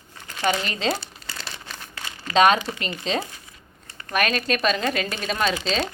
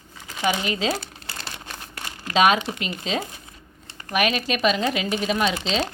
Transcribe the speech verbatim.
பாருங்கள் இது dark pink. வயலட்லேயே பாருங்கள் ரெண்டு விதமாக இருக்குது.